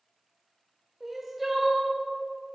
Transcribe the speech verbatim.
Please don't.